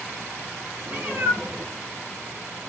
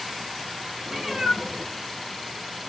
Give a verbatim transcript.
(no speech)